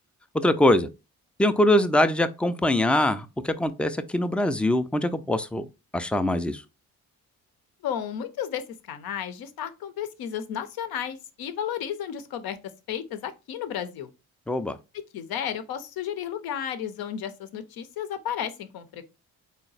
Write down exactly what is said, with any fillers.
Outra coisa, tenho curiosidade de acompanhar o que acontece aqui no Brasil. Onde é que eu posso achar mais isso? Bom, muitos desses canais destacam pesquisas nacionais e valorizam descobertas feitas aqui no Brasil. Oba! Se quiser, eu posso sugerir lugares onde essas notícias aparecem com frequência.